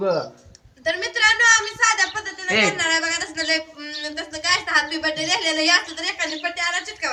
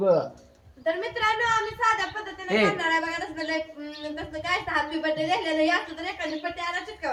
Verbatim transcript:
तर मित्रांनो आम्ही साध्या पद्धतीने करणार आहे बघा. तसलं तसलं काय असतं हॅपी बर्थडे लिहिलेलं असतं तर एखादी पट्टी आला चिटकावा.